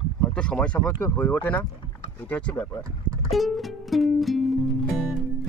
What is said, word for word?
হয়তো সময় সাপেক্ষে হয়ে ওঠে না, এটা হচ্ছে ব্যাপার।